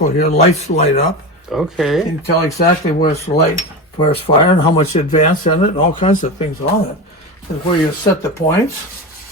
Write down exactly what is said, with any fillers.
Well, your lights light up. Okay. You can tell exactly where it's light, where it's firing, how much advance in it, all kinds of things on it. And where you set the points.